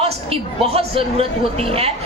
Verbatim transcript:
की बहुत ज़रूरत होती है।